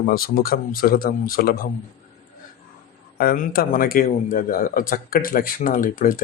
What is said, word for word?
సుముఖం సుహృతం సులభం అదంతా మనకే ఉంది. అది చక్కటి లక్షణాలు ఎప్పుడైతే